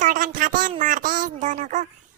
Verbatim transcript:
तोड़गन खाते हैं, मारते हैं दोनों को।